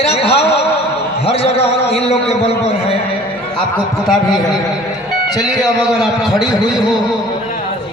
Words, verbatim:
मेरा भाव हर जगह इन लोग के बल पर है, आपको पता भी है। चलिए अब अगर आप खड़ी हुई हो